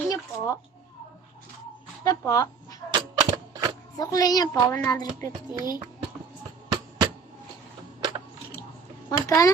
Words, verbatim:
niyo po. Ito po. Sukli niyo po, one hundred fifty. Magkano?